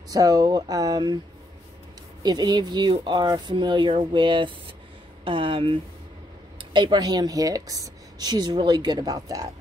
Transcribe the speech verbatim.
So, um, if any of you are familiar with um, Abraham Hicks, she's really good about that.